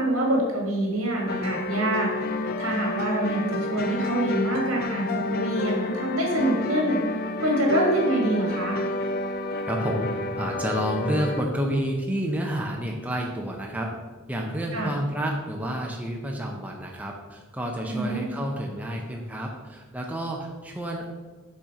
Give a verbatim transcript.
ว่าบทกวีเนี่ยมันอ่านยากถ้าหากว่าเราอยากจะชวนให้เขาเห็นว่าการอ่านบทกวีมันทำได้สนุกขึ้นควรจะเริ่มยังไงดีเหรอคะครับผมอาจจะลองเลือกบทกวีที่เนื้อหาเนี่ยใกล้ตัวนะครับอย่างเรื่องความรักหรือว่าชีวิตประจำวันนะครับก็จะช่วยให้เข้าถึงง่ายขึ้นครับแล้วก็ชวน